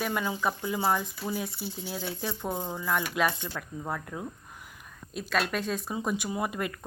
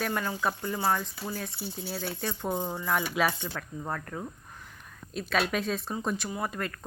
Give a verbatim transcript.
అదే మనం కప్పులు మామూలు స్పూన్ వేసుకుని తినేదైతే ఫో నాలుగు గ్లాసులు పడుతుంది వాటరు. ఇది కలిపేసేసుకుని కొంచెం మూత పెట్టుకుని